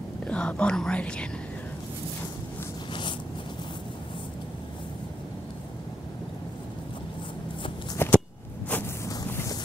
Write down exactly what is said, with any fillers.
uh, bottom right again.